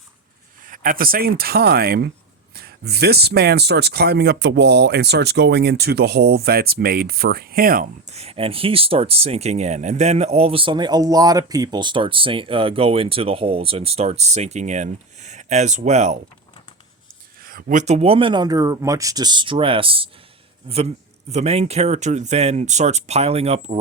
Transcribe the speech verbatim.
At the same time, this man starts climbing up the wall and starts going into the hole that's made for him. And he starts sinking in. And then all of a sudden, a lot of people start sink, uh, go into the holes and start sinking in as well. With the woman under much distress, the, the main character then starts piling up